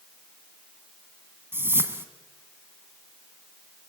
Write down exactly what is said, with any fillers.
(no speech)